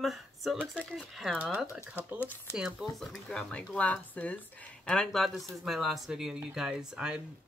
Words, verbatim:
So it looks like I have a couple of samples. Let me grab my glasses. And I'm glad this is my last video, you guys. I'm